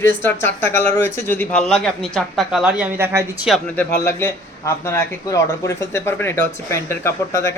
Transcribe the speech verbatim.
ড্রেসটার চারটা কালার রয়েছে, যদি ভালো লাগে আপনি চারটা কালারই আমি দেখাই দিচ্ছি, আপনাদের ভালো লাগলে আপনারা এক এক করে অর্ডার করে ফেলতে পারবেন। এটা হচ্ছে প্যান্টের কাপড়টা দেখেন।